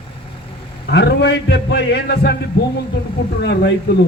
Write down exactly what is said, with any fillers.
అరవై డెబ్బై ఏళ్ల సంది భూములు తుండుకుంటున్నారు రైతులు.